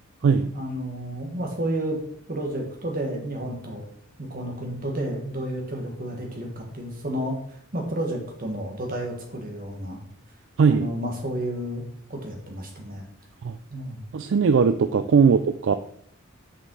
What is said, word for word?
はい。あの、まあ、そういうプロジェクトで日本と向こうの国とでどういう協力ができるかっていう、その、まあ、プロジェクトの土台を作るような、はい。あの、まあ、そういうことをやってましたね。あ、うん、セネガルとかコンゴとか